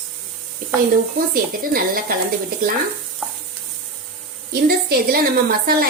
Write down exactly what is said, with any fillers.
இப்போ இந்த உப்பும் சேர்த்துட்டு நல்லா கலந்து விட்டுக்கலாம். இந்த ஸ்டேஜ்ல நம்ம மசாலா